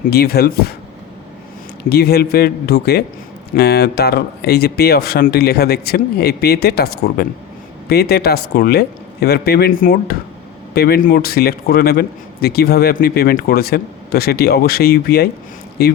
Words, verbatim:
Give help give হেল্পে ঢুকে তার এই যে পে অপশানটি লেখা দেখছেন, এই পেতে টাচ করবেন। পেতে টাচ করলে এবার payment mode payment mode select করে নেবেন যে কীভাবে আপনি পেমেন্ট করেছেন। তো সেটি অবশ্যই ইউপিআই